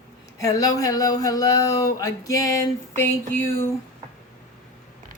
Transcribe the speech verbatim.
Hello, hello, hello. Again, thank you